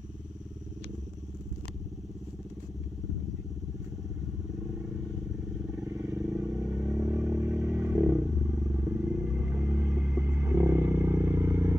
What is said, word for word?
(no speech)